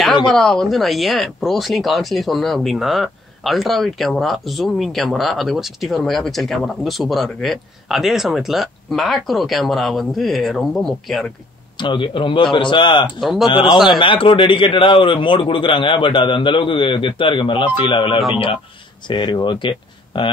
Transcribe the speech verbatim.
Camera வந்து நான் ஏன் ப்ரோஸ்லயும் கான்ஸ்லயும் சொன்னேன் அப்படின்னா, அல்ட்ராவைட் கேமரா, ஜூமிங் கேமரா, அதுக்கப்புறம் sixty four mega pixel camera வந்து சூப்பரா இருக்கு. அதே சமயத்துல மேக்ரோ கேமரா வந்து ரொம்ப முக்கியம் இருக்கு. ஓகே, ரொம்ப பெருசா ரொம்ப பெருசா மேக்ரோ டெடிகேட்டடா ஒரு மோட் குடுக்குறாங்க. பட் அது அந்த அளவுக்கு கெத்தா இருக்க மாதிரி எல்லாம் ஃபீல் ஆகல அப்படிங்க. சரி, ஓகே.